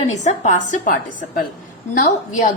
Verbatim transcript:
is a past participle. Now we are